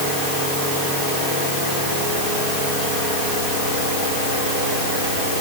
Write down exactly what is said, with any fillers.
(no speech)